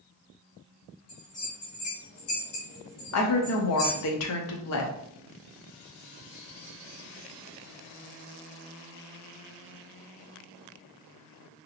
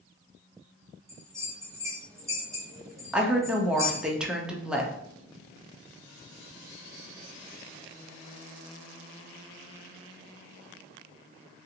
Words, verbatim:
I heard no more. They turned and left.